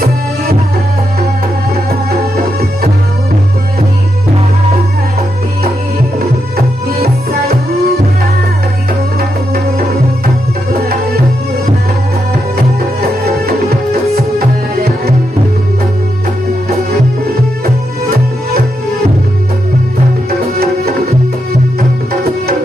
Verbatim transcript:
(no speech)